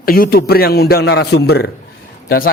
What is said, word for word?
YouTuber yang ngundang narasumber. Dan